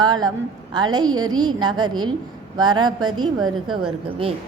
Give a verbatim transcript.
காலம் அலையெறி நகரில் வரபதி வருக வருகவே.